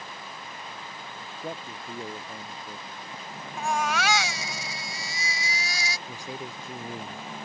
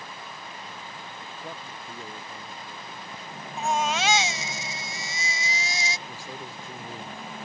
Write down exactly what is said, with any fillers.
What the hell was on the circle? Mercedes G M.